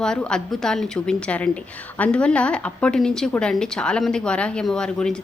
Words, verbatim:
వారు అద్భుతాలను చూపించారండి. అందువల్ల అప్పటి నుంచి కూడా అండి చాలామందికి వరాహి అమ్మవారి గురించి